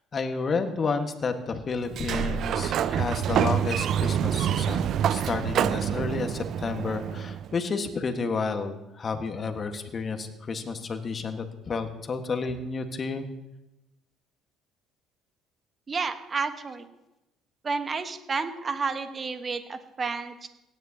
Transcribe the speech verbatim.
I read once that the Philippines has the longest Christmas season, starting as early as September, which is pretty wild. Have you ever experienced a Christmas tradition that felt totally new to you? Yeah, actually. When I spent a holiday with a friend